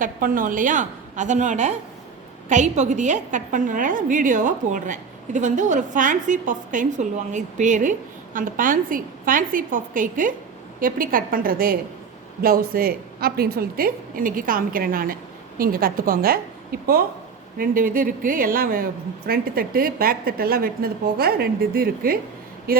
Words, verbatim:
Cut பண்ணோம் இல்லையா, அதனோட கைப்பகுதியை கட் பண்ணுற வீடியோவை போடுறேன். இது வந்து ஒரு ஃபேன்சி பஃப் கைன்னு சொல்லுவாங்க இது பேர். அந்த ஃபேன்சி ஃபேன்சி பஃப் கைக்கு எப்படி கட் பண்ணுறது ப்ளவுஸு அப்படின்னு சொல்லிட்டு இன்றைக்கி காமிக்கிறேன் நான். நீங்கள் கற்றுக்கோங்க. இப்போது ரெண்டு இது இருக்குது, எல்லாம் ஃப்ரண்ட்டு தட்டு பேக் தட்டெல்லாம் வெட்டினது போக ரெண்டு இது இருக்குது. இதை